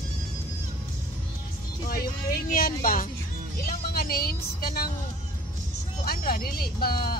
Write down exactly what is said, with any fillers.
Oh, yung Ukrainian ba? Ilang mga names kanang kuan ra dili ba